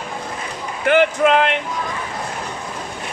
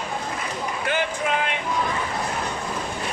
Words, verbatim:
Third try.